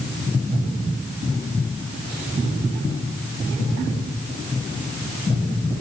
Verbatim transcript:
(no speech)